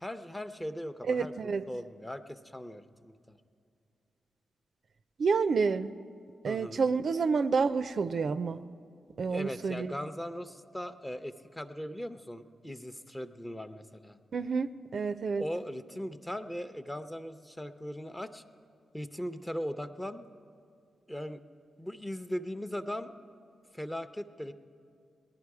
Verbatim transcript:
Her her şeyde yok ama her Evet, grupta evet. olmuyor. Herkes çalmıyor ritim gitar. Yani Hı e, hı. çalındığı zaman daha hoş oluyor ama. E, onu Evet ya söyleyeyim. Guns N' Roses'ta e, eski kadroyu biliyor musun? Izzy Stradlin var mesela. Hı hı. Evet, evet. O ritim gitar ve Guns N' Roses şarkılarını aç. Ritim gitara odaklan. Yani bu Iz dediğimiz adam felakettir.